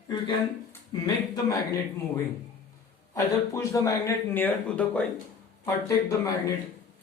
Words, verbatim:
you can make the magnet moving. Either push the magnet near to the coil or take the magnet